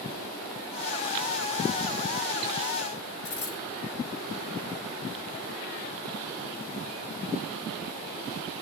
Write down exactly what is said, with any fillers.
(no speech)